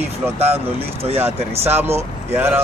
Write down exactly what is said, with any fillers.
flotando, listo, ya aterrizamos y ahora